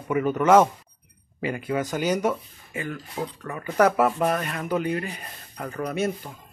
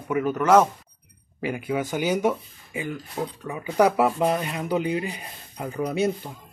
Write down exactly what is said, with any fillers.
por el otro lado. Bien, aquí va saliendo el, la otra tapa, va dejando libre al rodamiento.